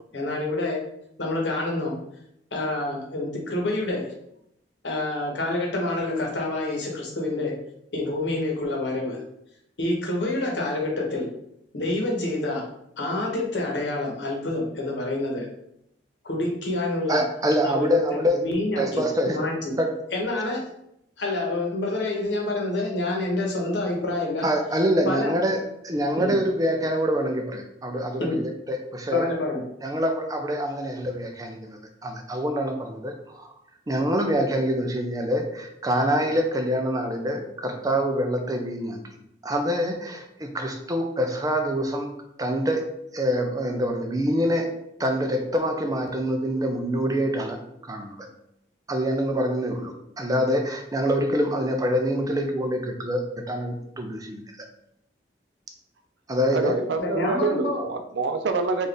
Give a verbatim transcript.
എന്നാൽ ഇവിടെ നമ്മൾ കാണുന്നു കൃപയുടെ കാലഘട്ടമാണല്ലോ കർത്താവായ യേശു ക്രിസ്തുവിന്റെ ഈ ഭൂമിയിലേക്കുള്ള വരവ്. ഈ കൃപയുടെ കാലഘട്ടത്തിൽ ദൈവം ചെയ്ത ആദ്യത്തെ അടയാളം, അത്ഭുതം എന്ന് പറയുന്നത് കുടിക്കാനുള്ള അല്ല അവിടെ അവിടെ എന്നാണ്. അല്ല ബ്രദറെ, ഇത് ഞാൻ പറയുന്നത് ഞാൻ എന്റെ സ്വന്തം അഭിപ്രായമല്ല, അല്ലല്ല ഞങ്ങളുടെ ഞങ്ങളുടെ ഒരു വ്യാഖ്യാനം കൂടെ വേണമെങ്കിൽ പറയാം. അവിടെ അതുകൊണ്ട് പക്ഷെ ഞങ്ങൾ അവിടെ അങ്ങനെയല്ല വ്യാഖ്യാനിക്കുന്നത്. അത് അതുകൊണ്ടാണ് പറഞ്ഞത്. ഞങ്ങൾ വ്യാഖ്യാനിക്കുന്നത് വെച്ച് കഴിഞ്ഞാല് കാനായിലെ കല്യാണ നാളില് കർത്താവ് വെള്ളത്തെ വീഞ്ഞാക്കി. അത് ക്രിസ്തു പെസഹ ദിവസം തൻ്റെ എന്താ പറയുക വീഞ്ഞിനെ തൻ്റെ രക്തമാക്കി മാറ്റുന്നതിൻ്റെ മുന്നോടിയായിട്ടാണ് കാണുന്നത്. അത് ഞാനൊന്ന് പറഞ്ഞതേ ഉള്ളൂ. അല്ലാതെ ഞങ്ങൾ ഒരിക്കലും അതിനെ പഴയ നിയമത്തിലേക്ക് കൊണ്ടേ കെട്ടുക കെട്ടാനായിട്ട് ഉദ്ദേശിക്കുന്നില്ല. അതായത്